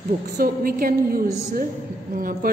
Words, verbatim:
book. So we can use uh,